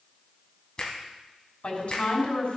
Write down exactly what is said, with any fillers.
By the time the